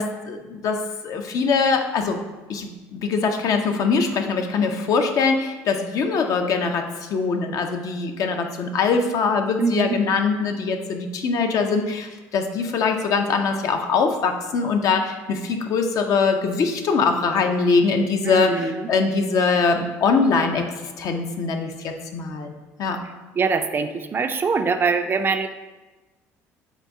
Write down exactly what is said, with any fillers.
dass viele also, ich wie gesagt, ich kann jetzt nur von mir sprechen, aber ich kann mir vorstellen, dass jüngere Generationen, also die Generation Alpha wird sie ja Mhm. genannt, ne, die jetzt so die Teenager sind, dass die vielleicht so ganz anders ja auch aufwachsen und da eine viel größere Gewichtung auch reinlegen in diese Mhm. in diese Online-Existenzen, nenne ich es jetzt mal. Ja. Ja, das denke ich mal schon, ne? Weil wenn man